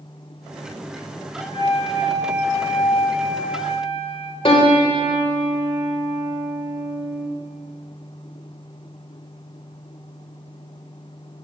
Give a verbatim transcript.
(no speech)